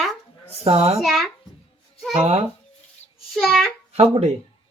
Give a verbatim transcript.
सा हा हा कुठे